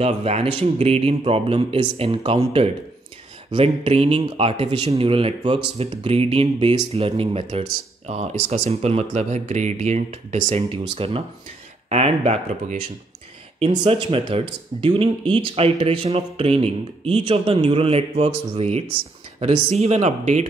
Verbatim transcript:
The vanishing gradient problem is encountered when training artificial neural networks with gradient based learning methods. uh, इसका simple मतलब है gradient descent use करना and back propagation. In such methods, during each iteration of training, each of the neural networks weights receive an update